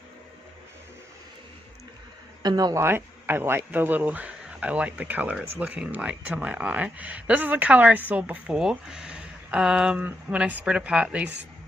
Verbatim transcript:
In the light, I like the little, I like the color it's looking like to my eye. This is the color I saw before. Um, when I spread apart these